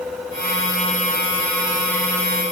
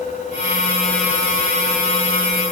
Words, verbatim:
(no speech)